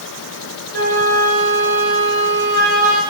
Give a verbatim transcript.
(no speech)